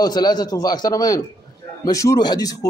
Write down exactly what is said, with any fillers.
ثلاثة فأكثر منه مشهور حديث